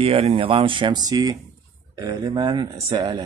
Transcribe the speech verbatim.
النظام الشمسي لمن سأل.